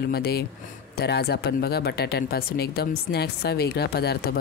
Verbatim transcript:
मध्ये तर आज आपण बघा बटाट्यांपासून एकदम स्नॅक्सचा वेगळा पदार्थ